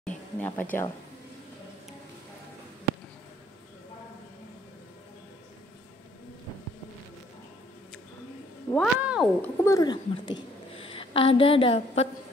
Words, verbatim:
Ini apa, Jal? Wow, aku baru udah ngerti. Ada dapat